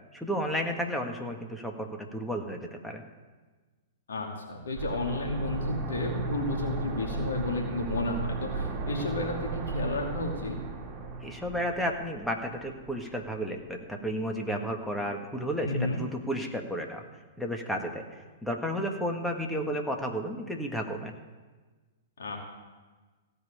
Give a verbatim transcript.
শুধু অনলাইনে থাকলে অনেক সময় কিন্তু সম্পর্কটা দুর্বল হয়ে যেতে পারে। আচ্ছা। তো এই যে অনলাইন বন্ধুত্বে ভুল বোঝাবুঝি বেশি হয় বলে কিন্তু মনে হয়। তো এসব এড়াতে কি খেয়াল রাখা উচিত? এসব এড়াতে আপনি বার্তাটাতে পরিষ্কারভাবে লিখবেন। তারপরে ইমোজি ব্যবহার করা আর ভুল হলে হু, সেটা হু। দ্রুত পরিষ্কার করে নেওয়া। এটা বেশ কাজে দেয়। দরকার হলে ফোন বা ভিডিও কলে কথা বলুন, এতে দ্বিধা কমে। আ